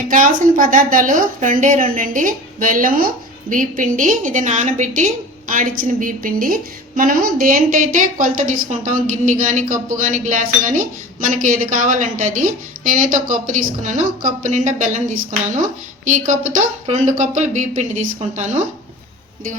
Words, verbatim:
కావాల్సిన పదార్థాలు రెండే రెండండి. బెల్లము, బియ్యం పిండి, ఇది నానబెట్టి ఆడిచ్చిన బియ్యం పిండి. మనము దేనికైతే కొలత తీసుకుంటాం, గిన్నె కానీ కప్పు కానీ గ్లాసు కానీ మనకి ఏది కావాలంటే అది. నేనైతే ఒక కప్పు తీసుకున్నాను, కప్పు నిండా బెల్లం తీసుకున్నాను. ఈ కప్పుతో రెండు కప్పులు బియ్యం పిండి తీసుకుంటాను.